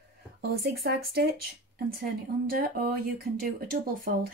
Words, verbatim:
or zigzag stitch and turn it under, or you can do a double fold